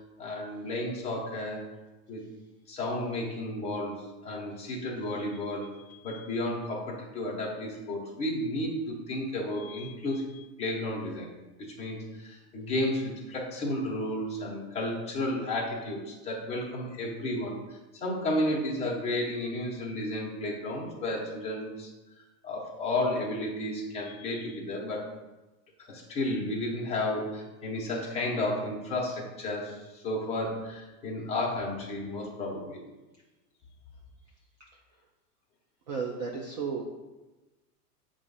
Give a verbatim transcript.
and laying soccer with sound making balls and seated volleyball. But beyond competitive adaptive sports, we need to think about inclusive playground design, which means games with flexible rules and cultural attitudes that welcome everyone. Some communities are creating universal design playgrounds where children of all abilities can play together, but uh, still we didn't have any such kind of infrastructure so far in our country, most probably. Well, that is so